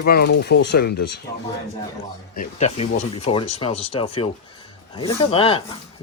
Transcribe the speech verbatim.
Run on all four cylinders. It definitely wasn't before, and it smells of stale fuel. Hey, look at that.